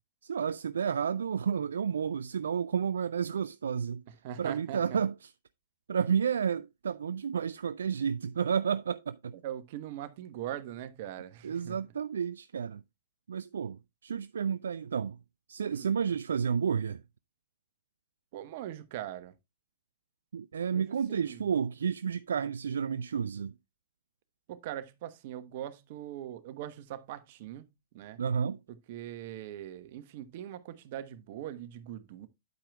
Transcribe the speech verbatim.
Sei lá, se der errado, eu morro, senão eu como maionese gostosa. Pra mim tá, para mim é tá bom demais de qualquer jeito. É o que não mata engorda, né, cara? Exatamente, cara. Mas, pô, deixa eu te perguntar aí, então. Você manja de fazer hambúrguer? Pô, manjo, cara. É, me Manjo conta aí, assim. tipo, que tipo de carne você geralmente usa? Pô, cara, tipo assim, eu gosto, eu gosto de usar patinho, né? Aham. Porque, enfim, tem uma quantidade boa ali de gordura.